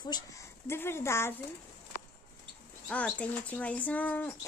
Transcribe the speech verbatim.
De verdade. Ó, tem aqui mais um.